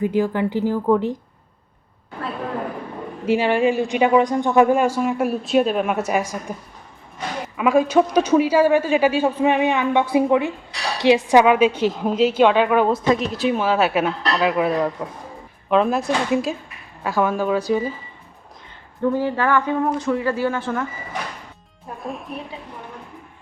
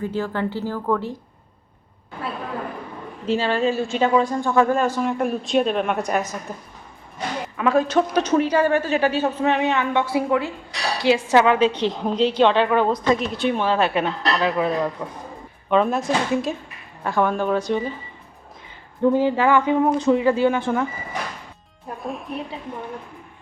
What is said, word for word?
Video continue করি। দিনের বেলা যে লুচিটা করেছিলাম সকালবেলা, ওর সঙ্গে একটা লুচিও দেবে আমাকে চায়ের সাথে। আমাকে ওই ছোট্ট ছুরিটা দেবে তো, যেটা দিয়ে সবসময় আমি আনবক্সিং করি। কি এসছে আবার দেখি, নিজেই কি অর্ডার করা বসে থাকি, কিছুই মনে থাকে না অর্ডার করে দেওয়ার পর। গরম লাগছে সেদিনকে রাখা বন্ধ করেছি বলে। দু মিনিট দাঁড়া আফিম, আমাকে ছুরিটা দিও না শোনা।